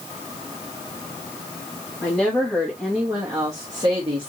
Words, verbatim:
I never heard anyone else say these